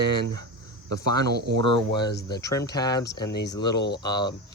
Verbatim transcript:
And the final order was the trim tabs and these little um,